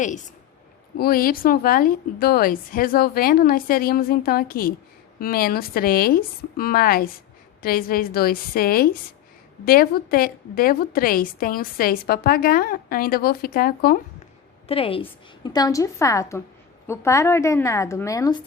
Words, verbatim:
O y vale dois. Resolvendo, nós teríamos, então, aqui, menos três, mais três vezes dois, seis. Devo, ter, devo três, tenho seis para pagar, ainda vou ficar com três. Então, de fato, o par ordenado menos